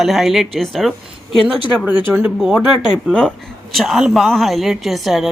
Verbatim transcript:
Highlight చేస్తాడు. కింద వచ్చేటప్పటికి చూడండి బోర్డర్ టైప్లో చాలా బాగా హైలైట్ చేశాడు.